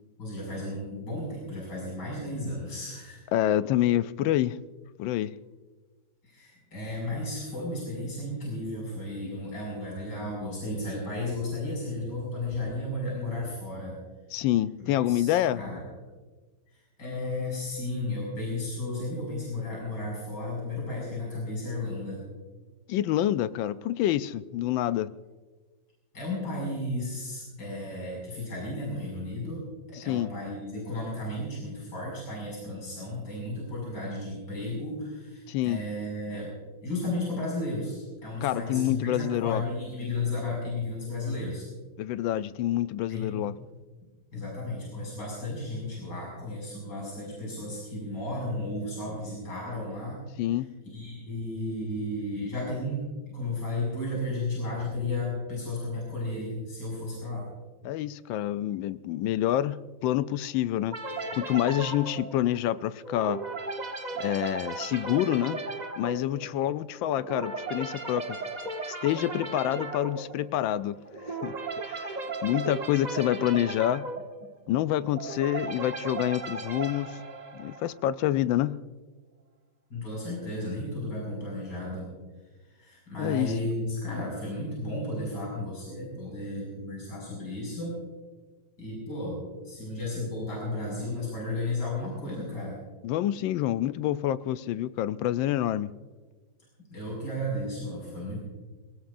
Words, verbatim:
Ou seja, já faz um bom tempo, já faz aí mais de dez anos. É, também por aí, por aí. É, mas foi uma experiência incrível, foi um, é um lugar legal, gostei de sair do país, gostaria de sair de novo, planejaria morar, morar fora. Sim. Tem alguma Mas, ideia? cara, é, sim, eu penso, sempre que eu penso em morar, morar fora, o primeiro país que vem na cabeça é a Irlanda. Irlanda, cara. Por que isso? Do nada. É um país é, que fica ali, né, no Reino Unido. É é um Sim, país economicamente muito forte, está em expansão, tem muita oportunidade de emprego, sim. é, justamente para brasileiros. É um dos Cara, tem países que muito mais brasileiro lá. acolhem imigrantes, ara- imigrantes brasileiros. É verdade, tem muito brasileiro Tem, lá. exatamente, conheço bastante gente lá, conheço bastante pessoas que moram ou só visitaram lá. Sim, E, e já tem, como eu falei, por já ter gente lá, já teria pessoas para me acolherem se eu fosse para lá. é isso, cara. Me- Melhor plano possível, né? Quanto mais a gente planejar pra ficar é, seguro, né? Mas eu vou te logo vou te falar, cara, por experiência própria. Esteja preparado para o despreparado. Muita coisa que você vai planejar não vai acontecer e vai te jogar em outros rumos. E faz parte da vida, né? Com toda certeza, nem tudo vai como planejado. É isso. Mas, cara, foi muito bom poder falar com você, poder conversar sobre isso. E, pô, se um dia você voltar pro Brasil, nós pode organizar alguma coisa, cara. Vamos sim, João. Muito bom falar com você, viu, cara? Um prazer enorme. Eu que agradeço, ó, foi muito